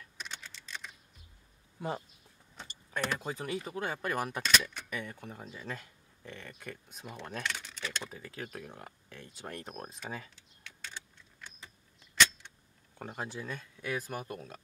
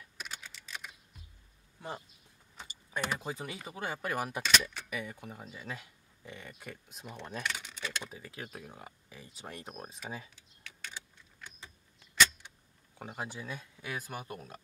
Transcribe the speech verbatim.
まあ、えー、こいつのいいところはやっぱりワンタッチで、えー、こんな感じでね、えー、スマホはね、えー、固定できるというのが、えー、一番いいところですかね。こんな感じでね、えー、スマートフォンが